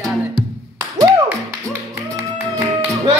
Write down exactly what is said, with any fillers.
Got it. Woo!